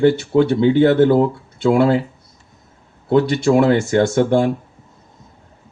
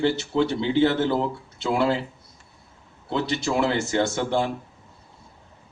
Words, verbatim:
ਵਿੱਚ ਕੁਝ ਮੀਡੀਆ ਦੇ ਲੋਕ, ਚੋਣਵੇਂ, ਕੁਝ ਚੋਣਵੇਂ ਸਿਆਸਤਦਾਨ